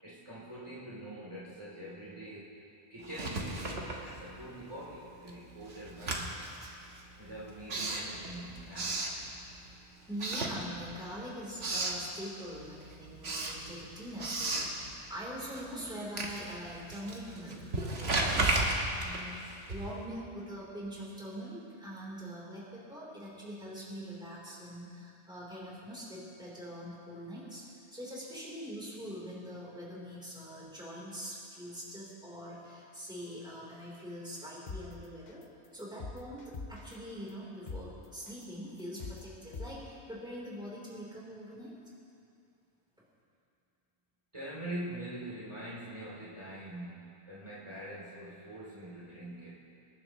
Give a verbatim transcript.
It's comforting to know that such everyday kitchen routines support the body when you cook at home without needing anything fancy. Yeah, the garlic is a staple, like in vegetarian dinner. So I also you know swear by uh, turmeric, like raw milk with a pinch of turmeric and uh, black pepper. It actually helps me relax and uh, kind of you know sleep better on the cold nights. So it's especially useful when the weather makes uh, joints feel stiff or say uh, when I feel slightly under the weather. So that warmth actually, you know, before sleeping feels protective, like preparing the body to recover overnight. Turmeric milk reminds me of the time when my parents would force me to drink it.